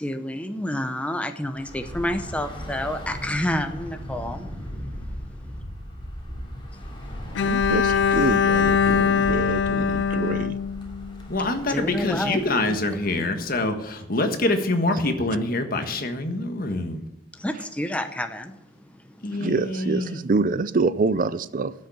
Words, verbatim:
Doing well. I can only speak for myself, though. Ahem, Nicole. That's good. Y'all are doing well, doing great. Well, I'm better Doing because you well. guys are here. So let's get a few more people in here by sharing the room. Let's do that, Kevin. Yes, yes, let's do that. Let's do a whole lot of stuff.